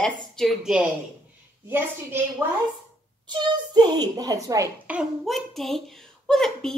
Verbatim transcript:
Yesterday. Yesterday was Tuesday. That's right. And what day will it be